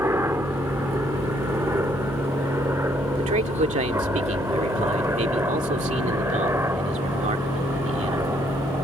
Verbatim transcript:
The trait of which I am speaking, I replied, may be also seen in the dog, and is remarkable in the animal.